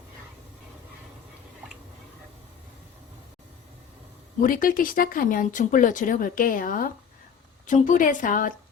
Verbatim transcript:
물이 끓기 시작하면 중불로 줄여볼게요. 중불에서